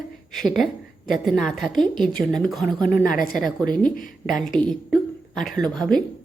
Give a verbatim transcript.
সেটা যাতে না থাকে এর জন্য আমি ঘন ঘন নাড়াচাড়া করে নিই ডালটি একটু আঠালোভাবে